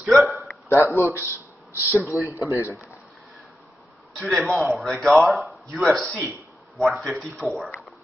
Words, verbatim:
Good. That looks simply amazing. Tout le monde regarde U F C one fifty-four.